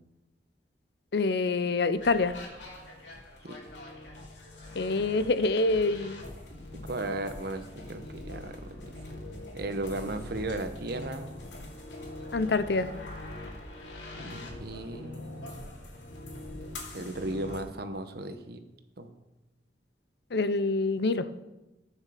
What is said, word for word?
Eh, Italia. Eh, ¿Cuál era? Bueno, este creo que ya realmente. El lugar más frío de la Tierra. Antártida. Y el río más famoso de Egipto. El Nilo.